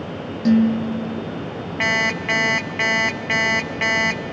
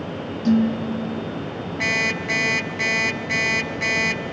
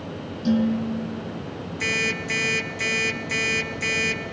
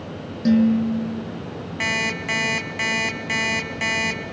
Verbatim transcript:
(no speech)